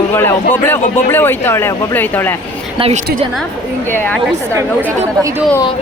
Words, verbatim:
ಒಳ್ಳೆ ಒಬ್ಬೊಬ್ಬಳೆ ಒಬ್ಬೊಬ್ಬಳೆ ಹೋಯ್ತಾವಳೆ ಒಬ್ಬೊಬ್ಬಳೆ ಹೋಯ್ತಾವಳೆ. ನಾವಿಷ್ಟು ಜನ ಹಿಂಗೆ ಆಟ ಇದು